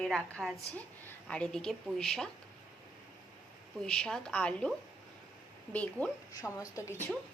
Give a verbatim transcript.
রাখা আছে। আর এদিকে পুঁই শাক পুঁই শাক আলু বেগুন সমস্ত কিছু